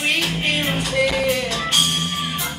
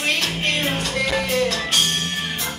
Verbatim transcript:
(no speech)